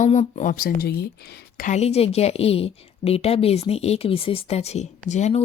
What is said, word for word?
Option જોઈએ. ખાલી જગ્યા એ ડેટાબેઝની એક વિશેષતા છે જેનો